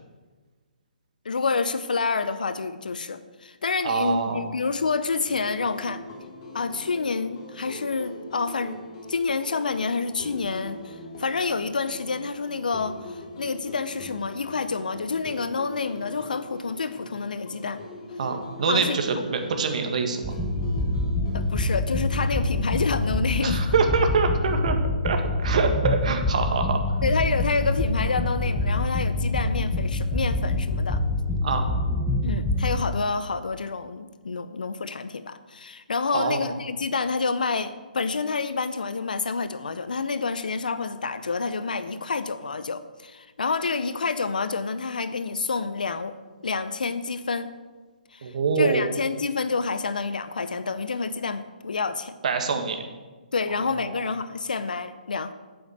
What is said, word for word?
如果是 flyer 的话就就是，但是你你比如哦，说之前让我看啊，去年还是哦，反正今年上半年还是去年，反正有一段时间他说那个那个鸡蛋是什么一块九毛九，就是那个 no name 的，就很普通最普通的那个鸡蛋，啊，no 好像 name 就是是没不知名的意思吗？呃不是，就是他那个品牌就叫 no name。好好好。对，它有它有个品牌叫 no name，然后它有鸡蛋、面粉什面粉什么的，啊，嗯，它有好多好多这种农农副产品吧。然后那个那个哦，鸡蛋，它就卖，本身它一般情况就卖三块九毛九，它那段时间 Shoppers 打折，它就卖一块九毛九。然后这个一块九毛九呢，它还给你送两两千积分，这个两千哦，积分就还相当于两块钱，等于这盒鸡蛋不要钱。白送你。对，然后每个人好像限买两